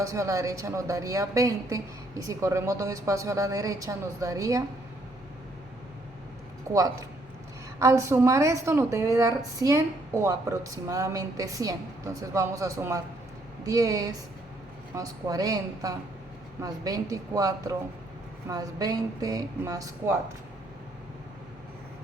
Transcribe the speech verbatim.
espacio a la derecha nos daría veinte, y si corremos dos espacios a la derecha nos daría cuatro. Al sumar esto nos debe dar cien o aproximadamente cien. Entonces vamos a sumar diez más cuarenta más veinticuatro más veinte más cuatro.